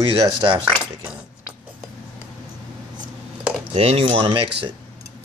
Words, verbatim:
Squeeze that Stop Septic in it. Then you want to mix it.